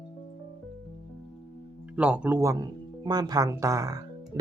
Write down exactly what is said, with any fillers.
หลอกลวงม่านพรางตา